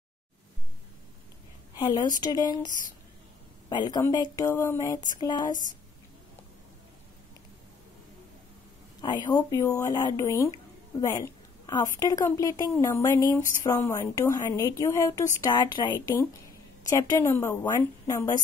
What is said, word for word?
Hello students, welcome back to our maths class. I hope you all are doing well. After completing number names from one to one hundred, you have to start writing chapter number one, numbers